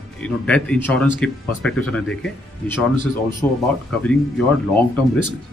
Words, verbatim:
you know death insurance के perspective से न देखें, insurance is also about covering your long term risk